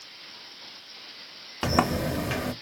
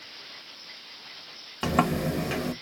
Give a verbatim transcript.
(no speech)